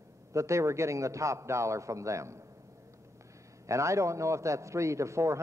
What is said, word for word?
that they were getting the top dollar from them. And I don't know if that three to four